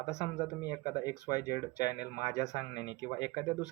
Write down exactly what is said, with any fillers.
आता समजा तुम्ही एखादा एक्स वाय झेड चॅनल माझ्या सांगण्याने किंवा एखाद्या दुसऱ्या